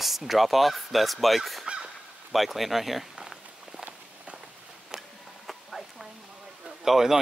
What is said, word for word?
drop off. That's bike bike lane right here. Bike lane? Oh no.